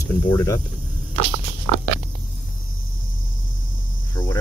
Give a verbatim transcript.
It's been boarded up.